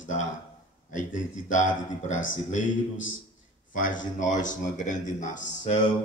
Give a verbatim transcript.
dá a identidade de brasileiros, faz de nós uma grande nação,